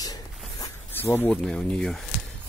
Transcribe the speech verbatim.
свободная у нее